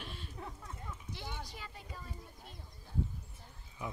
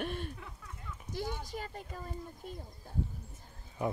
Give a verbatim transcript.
Didn't she have to go in the field though?